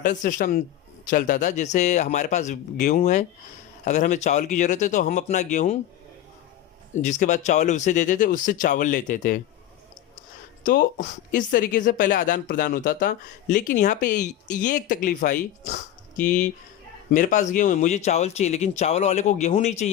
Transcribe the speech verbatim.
System चलता था। जैसे हमारे पास गेहूं है, अगर हमें चावल की ज़रूरत है तो हम अपना गेहूं जिसके बाद चावल उसे देते थे, उससे चावल लेते थे। तो इस तरीके से पहले आदान प्रदान होता था। लेकिन यहाँ पे ये एक तकलीफ़ आई कि मेरे पास गेहूं है, मुझे चावल चाहिए, लेकिन चावल वाले को गेहूं नहीं चाहिए।